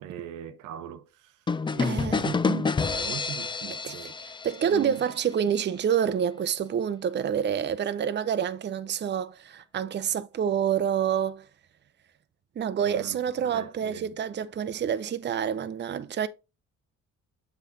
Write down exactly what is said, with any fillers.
Eh, cavolo. È molto difficile. Perché dobbiamo Mm, farci quindici giorni a questo punto per avere, per andare magari anche, non so, anche a Sapporo, Nagoya? mm, Sono eh troppe le sì. città giapponesi da visitare, mannaggia.